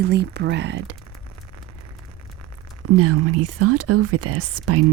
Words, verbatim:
daily bread. Now, when he thought over this by